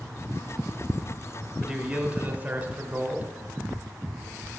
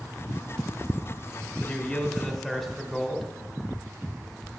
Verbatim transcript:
Would you yield to the thirst for gold?